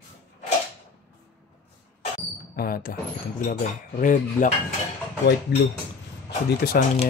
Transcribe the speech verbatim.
Ah, ito. Itong kulay. Red, black, white, blue. So, dito sa amin